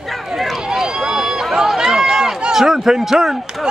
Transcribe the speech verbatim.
Turn, Peyton, turn.